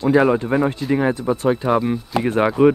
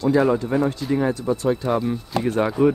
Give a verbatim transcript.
Und ja Leute, wenn euch die Dinger jetzt überzeugt haben, wie gesagt,